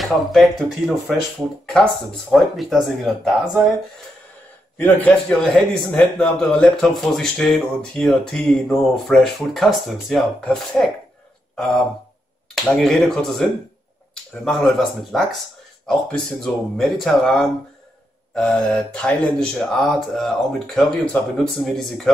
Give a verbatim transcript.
Welcome back to Thilo Fresh Food Customs. Freut mich, dass ihr wieder da seid. Wieder kräftig eure Handys in Händen habt, euer Laptop vor sich stehen und hier Thilo Fresh Food Customs. Ja, perfekt. Ähm, lange Rede, kurzer Sinn. Wir machen heute was mit Lachs. Auch ein bisschen so mediterran, äh, thailändische Art, äh, auch mit Curry. Und zwar benutzen wir diese Curry